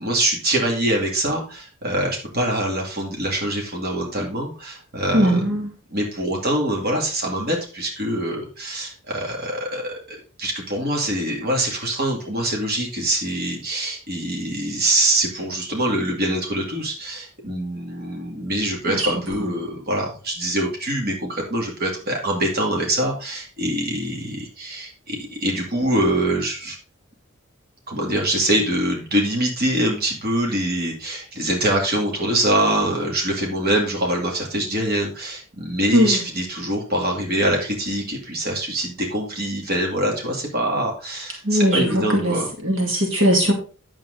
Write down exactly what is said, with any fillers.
moi, je suis tiraillé avec ça, heu, je peux pas la la fond la changer fondamentalement, Mmh heu, mh. mais pour autant, heu, voilà, ça ça m'embête puisque, heu heu, puisque pour moi, c'est voilà, c'est frustrant. Pour moi, c'est logique et c'est et c'est pour justement le le bien-être de tous. Mmh, mais je peux Ouais, être je un peu, comprends. heu, voilà, je disais obtus, mais concrètement, je peux être, bah, embêtant avec ça et et et du coup, heu, j comment dire? J'essaye de de limiter un petit peu les les interactions autour de ça, heu, je le fais moi-même, je ravale ma fierté, je dis rien. Mais je Mmh. finis toujours par arriver à la critique et puis ça suscite des conflits, enfin voilà, tu vois? C'est pas c'est Oui, pas je vois que évident, la s quoi. la situation